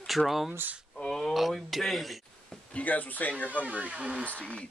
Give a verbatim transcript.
Drums. Oh, baby. You guys were saying you're hungry. Who needs to eat?